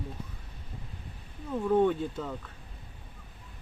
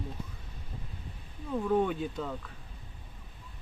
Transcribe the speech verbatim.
Ну, вроде так.